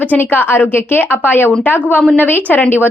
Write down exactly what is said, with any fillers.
ಸಾರ್ವಜನಿಕ ಆರೋಗ್ಯಕ್ಕೆ ಅಪಾಯ ಉಂಟಾಗುವ ಮುನ್ನವೇ ಚರಂಡಿ